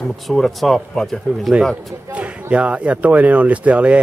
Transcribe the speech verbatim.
Mutta suuret saappaat ja hyvin se niin täyttyi. Ja, ja toinen onnistuja oli